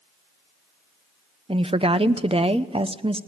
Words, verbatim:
And you forgot him today? Asked Miss